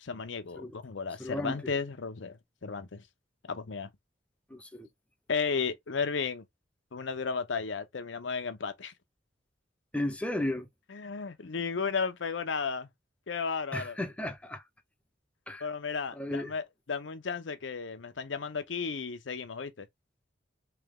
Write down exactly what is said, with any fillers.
Samaniego, Góngora, Cervantes, Roser, Cervantes. Ah, pues mira. Hey, Mervin, una dura batalla. Terminamos en empate. ¿En serio? Ninguna me pegó nada. Qué bárbaro. Bueno, mira, dame, dame un chance que me están llamando aquí y seguimos, ¿viste?